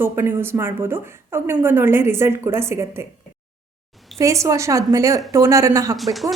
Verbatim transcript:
ಸೋಪನ್ನು use ಮಾಡ್ಬೋದು. ಅವಾಗ ನಿಮ್ಗೊಂದು ಒಳ್ಳೆ ರಿಸಲ್ಟ್ ಕೂಡ ಸಿಗುತ್ತೆ. ಫೇಸ್ ವಾಶ್ ಆದಮೇಲೆ ಟೋನರನ್ನು ಹಾಕಬೇಕು.